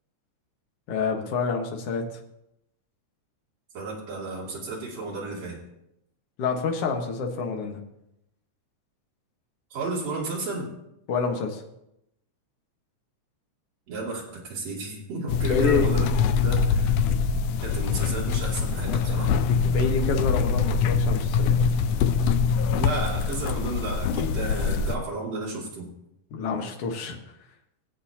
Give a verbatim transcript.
أه بتفرج على مسلسلات. اتفرجت على مسلسلات ايه في رمضان اللي فات؟ لا، ما اتفرجش على مسلسلات في رمضان ده. خالص ولا مسلسل؟ ولا مسلسل. يا بختك يا سيدي تلاقي كده رمضان ليه؟ اللي فات ده كانت المسلسلات مش احسن حاجه بصراحه. بقالي لي كذا رمضان ما اتفرجش على مسلسلات. لا كذا رمضان لا اكيد. آه، جعفر العمدة ده شفته. لا، ما شفتوش.